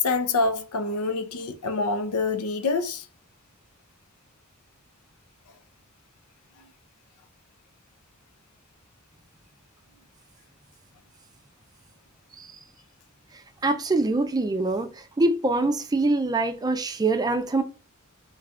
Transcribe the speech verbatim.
sense of community among the readers. Absolutely, you know, the poems feel like a shared anthem.